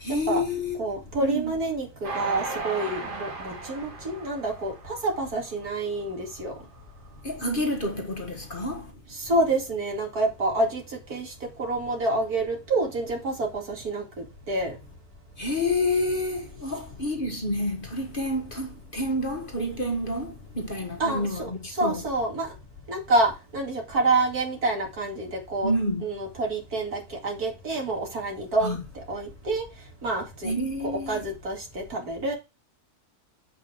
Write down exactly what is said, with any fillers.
やっぱこう鶏胸肉がすごい も, もちもちなんだこうパサパサしないんですよ。え、揚げるとってことですか？そうですね。なんかやっぱ味付けして衣で揚げると全然パサパサしなくって。へえ、あ、いいですね。鶏天、と天丼、鶏天丼みたいな感あ、じのがそうできそうそそう。まあなんかなんでしょう、唐揚げみたいな感じでう。うこう、うん、ん。鶏天だけ揚げてもうお皿にドンっあ、て置いて、まあ普通へにこうおかえ。ずとして食べる